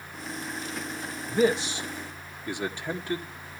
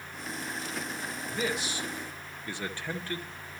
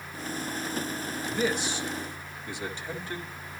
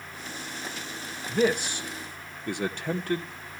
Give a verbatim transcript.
This is attempted